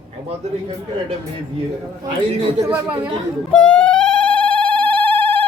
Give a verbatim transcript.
আমাদের এখানকার একটা মেয়ে বিয়ে আইন